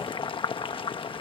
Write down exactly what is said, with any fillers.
(no speech)